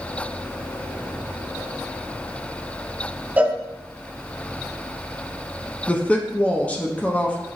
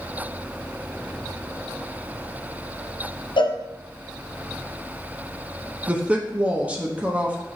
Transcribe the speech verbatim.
The thick walls had cut off